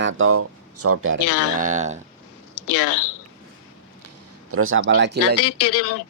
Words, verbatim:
atau saudaranya. Ya. Ya. Terus apa lagi? Nanti lagi? kirim